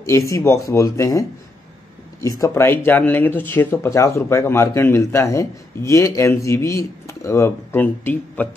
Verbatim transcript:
AC box बोलते हैं। इसका प्राइस जान लेंगे तो छः सौ पचास रुपये का मार्केट मिलता है। ये एम जी बी ट्वेंटी